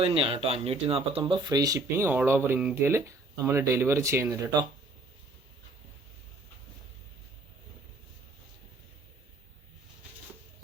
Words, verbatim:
തന്നെയാണ് കേട്ടോ. അഞ്ഞൂറ്റി നാൽപ്പത്തൊമ്പത് ഫ്രീ ഷിപ്പിംഗ് ഓൾ ഓവർ ഇന്ത്യയിൽ നമ്മൾ ഡെലിവറി ചെയ്യുന്നുണ്ട് കേട്ടോ.